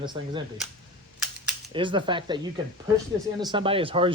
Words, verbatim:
this thing is empty, is the fact that you can push this into somebody as hard as